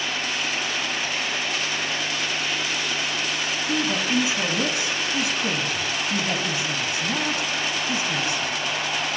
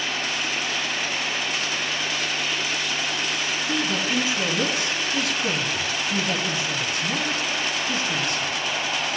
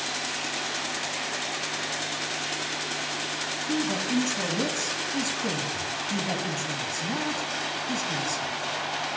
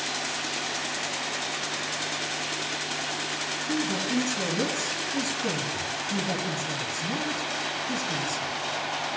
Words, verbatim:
Wie dat intro hit is cool. Wie dat intro snapt is mensen.